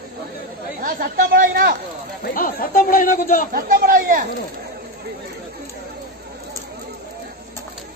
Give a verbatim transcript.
சத்தம் போடாதீங்க. சத்தம் போடாதீங்க, கொஞ்சம் சத்தம் போடாதீங்க.